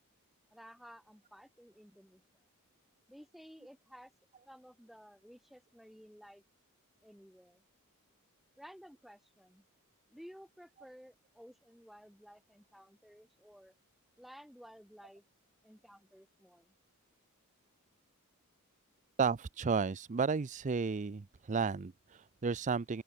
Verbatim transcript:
Raha Ampat in Indonesia. They say it has some of the richest marine life anywhere. Random question. Do you prefer ocean wildlife encounters or land wildlife encounters more? Tough choice, but I say land. There's something